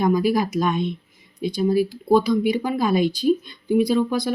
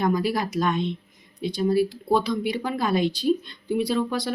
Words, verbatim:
त्यामध्ये घातला आहे. याच्यामध्ये कोथिंबीर पण घालायची. तुम्ही जर उपवासाला